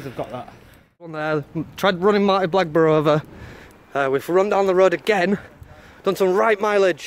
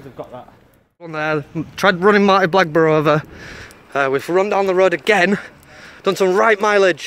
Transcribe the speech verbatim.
I've got that. On there, tried running Marty Blackburrow over. Uh, we've run down the road again, done some right mileage.